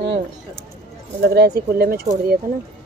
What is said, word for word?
लग रहा है ऐसे खुले में छोड़ दिया था ना।